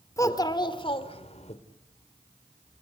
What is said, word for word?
Control y C.